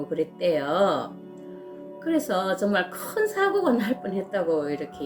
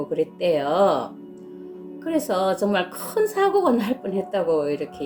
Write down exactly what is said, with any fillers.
그랬대요. 그래서 정말 큰 사고가 날 뻔했다고 이렇게